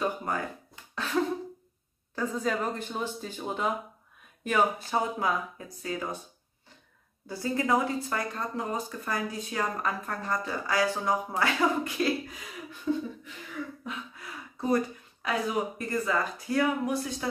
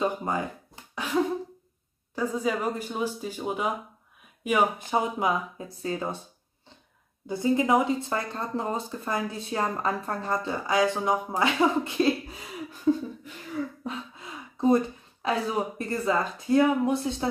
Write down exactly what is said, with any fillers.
doch mal. Das ist ja wirklich lustig, oder? Hier, schaut mal, jetzt seht ihr es. Das sind genau die zwei Karten rausgefallen, die ich hier am Anfang hatte. Also nochmal, okay. Gut, also wie gesagt, hier muss ich das